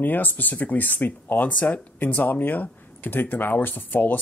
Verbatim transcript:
Insomnia, specifically sleep onset insomnia, can take them hours to fall asleep.